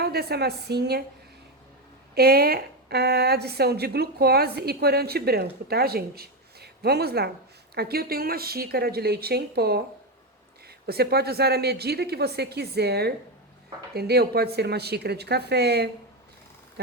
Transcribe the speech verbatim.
dessa massinha é a adição de glucose e corante branco, tá, gente? Vamos lá. Aqui eu tenho uma xícara de leite em pó. Você pode usar a medida que você quiser, entendeu? Pode ser uma xícara de café,